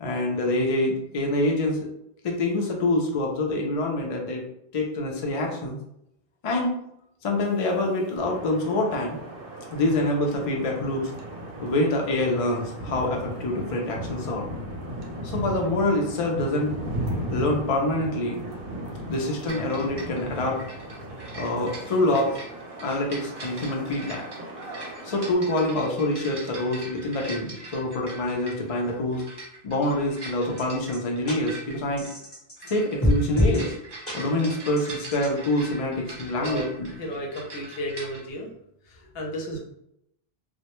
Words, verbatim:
and the ag- and the agents, like they use the tools to observe the environment and they take the necessary actions, and sometimes they evaluate the outcomes over time. This enables the feedback loops where the A I learns how effective different actions are. So while the model itself doesn't learn permanently, the system around it can adapt uh, through logs, analytics, and human feedback. So tool calling also reshapes the roles within the team. So product managers define the tools, boundaries, and also permissions. Engineers define safe execution areas. Domain experts describe tool semantics in language. You know, I completely agree with you. And this is